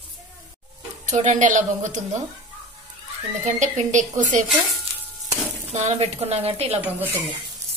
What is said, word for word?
చూడండి ఎలా పొంగుతుందో. ఎందుకంటే పిండి ఎక్కువసేపు నానబెట్టుకున్నా కాబట్టి ఇలా పొంగుతుంది.